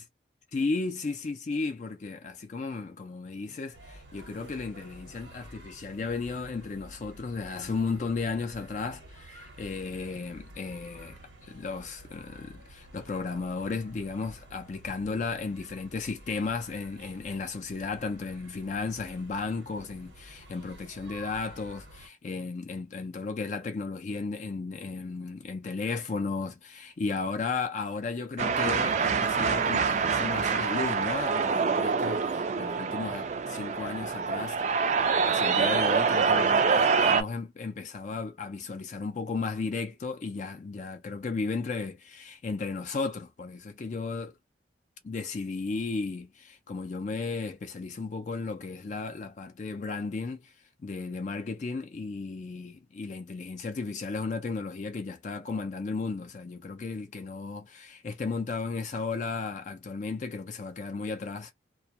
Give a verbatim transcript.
Sí, sí, sí, sí, porque así como me, como me dices, yo creo que la inteligencia artificial ya ha venido entre nosotros desde hace un montón de años atrás. Eh, eh, los, eh, los programadores, digamos, aplicándola en diferentes sistemas en, en- en la sociedad, tanto en finanzas, en bancos, en, en protección de datos, en, en- en todo lo que es la tecnología en, en- en- en teléfonos. Y ahora, ahora yo creo que ahora sí es como que aparece más a la luz, ¿no? Eh, yo creo que en los últimos cinco años atrás, hacia el día de hoy, creo que lo hemos em- empezado a, a visualizar un poco más directo y ya, ya creo que vive entre, entre nosotros. Por eso es que yo decidí, como yo me especializo un poco en lo que es la, la parte de branding, de, de marketing y, y la inteligencia artificial es una tecnología que ya está comandando el mundo. O sea, yo creo que el que no esté montado en esa ola actualmente, creo que se va a quedar muy atrás.